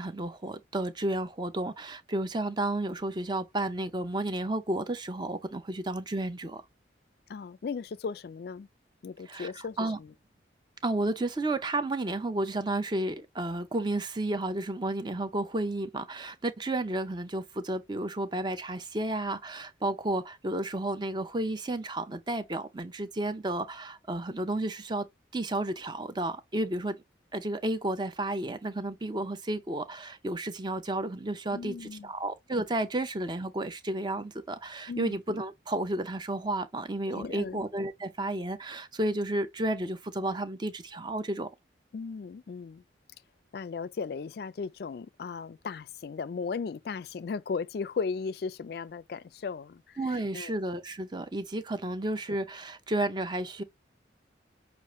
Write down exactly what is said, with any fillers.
很多活的志愿活动，比如像当有时候学校办那个模拟联合国的时候，我可能会去当志愿者。哦，那个是做什么呢？你的角色是什哦。么？啊，我的角色就是它模拟联合国就相当于是呃，顾名思义哈，就是模拟联合国会议嘛。那志愿者可能就负责比如说摆摆茶歇呀，包括有的时候那个会议现场的代表们之间的，呃，很多东西是需要递小纸条的。因为比如说，呃，这个 A 国在发言，那可能 B 国和 C 国有事情要交流，可能就需要递纸条。嗯。这个在真实的联合国也是这个样子的，因为你不嗯。能跑过去跟他说话嘛，因为有 A 国的人在发言，所以就是志愿者就负责帮他们递纸条这种。嗯嗯，那了解了一下这种，啊，大型的模拟大型的国际会议是什么样的感受啊。对，嗯。是的是的，以及可能就是志愿者还需